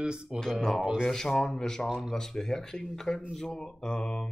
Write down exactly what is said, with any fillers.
ist? Oder genau, was? wir schauen, wir schauen, was wir herkriegen können so. Ähm